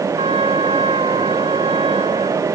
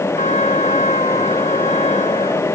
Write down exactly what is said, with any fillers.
(no speech)